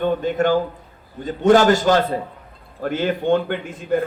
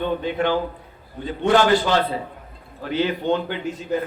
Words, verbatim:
तो देख रहा हूँ, मुझे पूरा विश्वास है और ये फोन पे डीसी पे